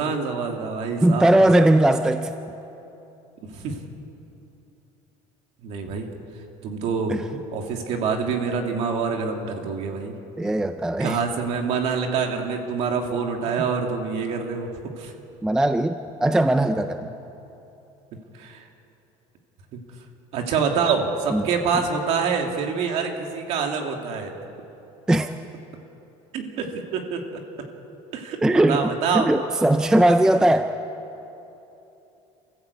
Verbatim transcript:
तारा setting class touch नहीं भाई, तुम तो ऑफिस के बाद भी मेरा दिमाग और गर्म कर दोगे भाई। यही होता है भाई। यहाँ से मैं मन हल्का करने तुम्हारा फोन उठाया और तुम ये कर रहे हो। मनाली? अच्छा मन हल्का करना। अच्छा बताओ, सबके पास होता है फिर भी हर किसी का अलग होता है। बताओ बताओ। सबके पास ही होता है।